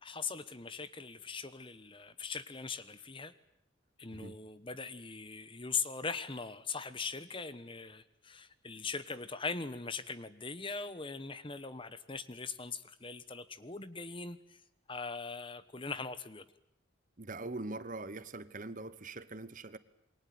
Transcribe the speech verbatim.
حصلت المشاكل اللي في الشغل ال- في الشركه اللي انا شغال فيها، مم. انه بدأ ي- يصارحنا صاحب الشركه ان الشركه بتعاني من مشاكل ماديه، وان احنا لو ما عرفناش نريس فاندز في خلال الثلاث شهور الجايين آه كلنا هنقعد في بيوتنا. ده اول مره يحصل الكلام دوت في الشركه اللي انت شغال؟